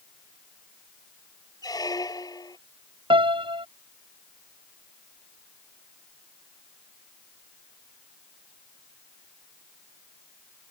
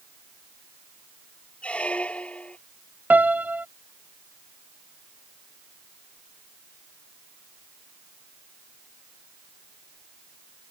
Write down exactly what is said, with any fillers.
(no speech)